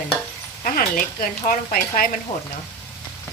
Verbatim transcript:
ถ้าหั่นเล็กเกินทอดลงไปไส้มันหดเนาะ